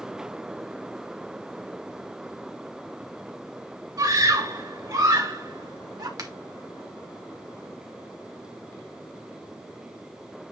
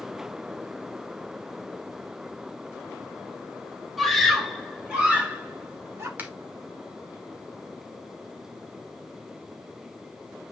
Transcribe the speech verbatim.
(no speech)